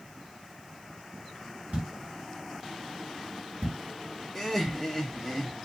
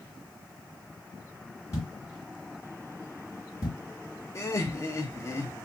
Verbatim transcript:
Eh, eh, eh.